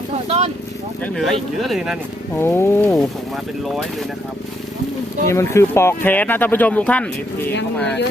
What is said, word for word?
ต้นยังเหลืออีกเยอะเลยนะนี่โอ้ส่งมาเป็นร้อยเลยนะครับนี่มันคือปอกแขนนะท่านผู้ชมทุกท่านเข้ามา